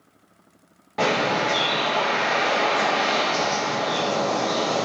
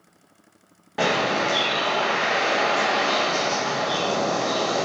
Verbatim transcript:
(no speech)